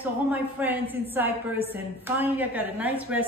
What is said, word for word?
So all my friends in Cyprus, and finally I got a nice rest.